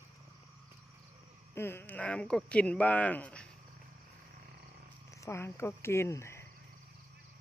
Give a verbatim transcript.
น้ำก็กินบ้างฟางก็กิน